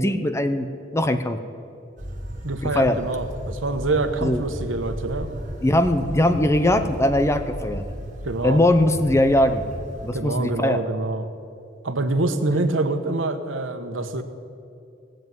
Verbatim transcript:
Sieg mit einem, noch einem Kampf gefeiert. gefeiert. Genau. Das waren sehr kampflustige Leute, ne? Die haben, die haben ihre Jagd mit einer Jagd gefeiert. Genau. Weil morgen müssen sie ja jagen. Das genau, mussten sie genau, feiern. Genau. Aber die wussten im Hintergrund immer, äh, dass